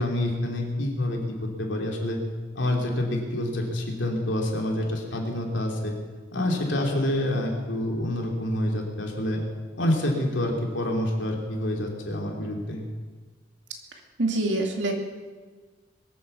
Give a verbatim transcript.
আমি এখানে কিভাবে কি করতে পারি? আসলে আমার যে একটা ব্যক্তিগত যে একটা সিদ্ধান্ত আছে, আমার যে একটা স্বাধীনতা আছে, আ সেটা আসলে আ একটু অন্যরকম হয়ে যাচ্ছে। আসলে অনিচ্ছাকৃত আরকি পরামর্শ আরকি হয়ে যাচ্ছে আমার বিরুদ্ধে। জি, আসলে